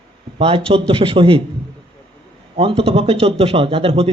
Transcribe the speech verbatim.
প্রায় চোদ্দশো শহীদ, অন্তত পক্ষে চোদ্দশো, যাদের হদিস